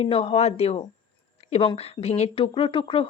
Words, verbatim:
হওয়া দেহ এবং ভেঙে টুকরো টুকরো